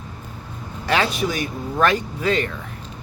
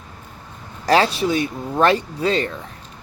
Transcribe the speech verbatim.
actually right there